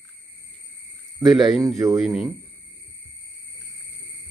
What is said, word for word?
the line joining